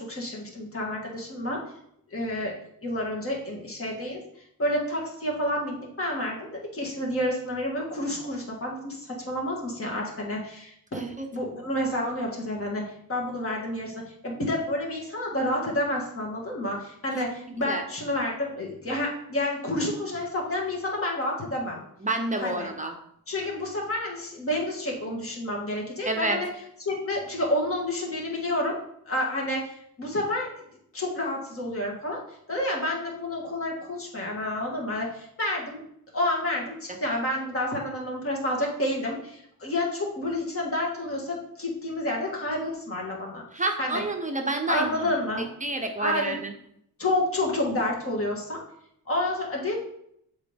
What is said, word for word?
çok şaşırmıştım bir tane arkadaşımla. Eee, yıllar önce, eee, şeydeyiz. Böyle taksiye falan bindik, ben verdim. Dedi ki işte dedi yarısını verin böyle kuruş kuruşuna falan. Dedim saçmalamaz mısın ya artık hani Evet. bu bunun hesabını yapacağız evde hani ben bunu verdim yarısını. Ya bir de böyle bir insana da rahat edemezsin anladın mı? Hani ben Kesinlikle. şunu verdim eee, ya yani kuruşu kuruşuna hesaplayan bir insana ben rahat edemem. Ben de bu Hani arada. çünkü bu sefer hani ş benim de sürekli onu düşünmem gerekecek ve Evet. hani sürekli çünkü onun onu düşündüğünü biliyorum. Aaa, hani bu sefer çok rahatsız oluyorum falan. Dedi ya benle bunu o konuları konuşma yani anladın mı? Hani verdim, o an verdim çıktı yani ben bir daha senden hani onun parasını alacak değilim. Ya çok böyle içine dert oluyorsa gittiğimiz yerde kahve ısmarla bana. Hah, Hani aynen öyle. Ben de aynı. anladın mı? Ne ne gerek var Aynen. yani? Çok çok çok dert oluyorsa. Ondan sonra hadi